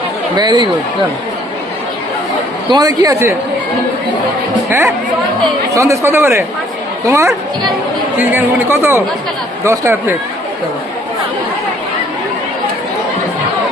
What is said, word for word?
Very good. চলো তোমাদের কি আছে? হ্যাঁ সন্দেশ কত করে তোমার? চিকেন ঘুগনি কত? দশ টাকা প্লেট। চলো